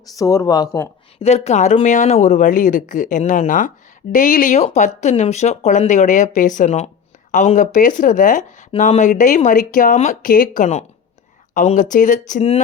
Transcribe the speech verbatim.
சோர்வாகும். இதற்கு அருமையான ஒரு வழி இருக்குது. என்னன்னா, டெய்லியும் பத்து நிமிஷம் குழந்தையோடைய பேசணும். அவங்க பேசுகிறத நாம் இடைமறிக்காமல் கேட்கணும். அவங்க செய்த சின்ன